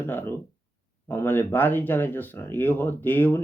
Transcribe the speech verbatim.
మమ్మల్ని బాధించాలని చూస్తున్నారు. యెహోవా దేవుని